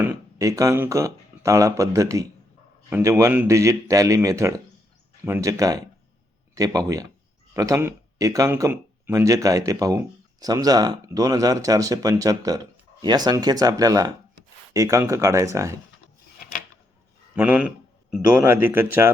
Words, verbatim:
एकांक ताळा पद्धती म्हणजे वन डिजिट टॅली मेथड म्हणजे काय ते पाहूया. प्रथम एकांक म्हणजे काय ते पाहू. समजा दोन हजार चारशे पंच्याहत्तर या संख्येचा आपल्याला एकांक काढायचा आहे. म्हणून दोन अधिक चार